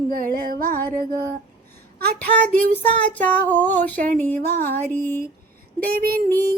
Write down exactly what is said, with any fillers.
मंगळवार ग आठा दिवसाच्या हो शनिवारी देवींनी